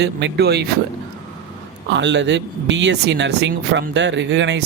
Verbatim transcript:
midwife அல்லது B S c nursing from the recognized